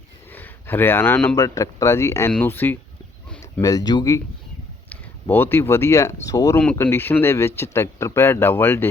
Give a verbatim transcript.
Haryana number tractor ਆ ਜੀ, ਐਨ ਓ ਸੀ ਮਿਲ ਜੂਗੀ। ਬਹੁਤ ਹੀ ਵਧੀਆ ਸ਼ੋਰੂਮ ਕੰਡੀਸ਼ਨ ਦੇ ਵਿੱਚ ਟਰੈਕਟਰ ਪਿਆ, ਡਬਲ